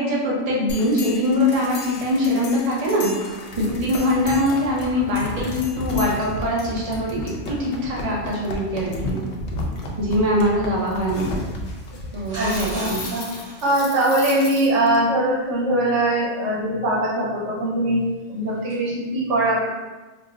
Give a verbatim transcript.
যে প্রত্যেক দিন সেই দিনগুলোতে আমার ফ্রি টাইম সেরকম তো থাকে না, দু তিন ঘন্টার মধ্যে আমি বাড়িতে একটু ওয়ার্কআউট করার চেষ্টা করি, একটু ঠিকঠাক রাখার শরীরকে। জিমে আমাকে যাওয়া হয় না। তো তাহলে এমনি ধরো সন্ধ্যাবেলায় যদি ফাঁকা থাকো তখন তুমি সব থেকে বেশি কি করা